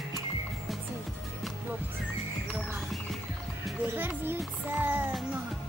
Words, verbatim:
Оці хлопці, дрова. Тепер б'ються ногами.